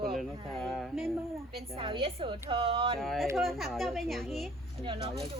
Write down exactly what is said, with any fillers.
คนเลยนะคะแม่นบ่ล่ะเป็นสาวยโสธรแล้วโทรศัพท์เจ้าเป็นอย่างนี้เดี๋ยวเราให้ดู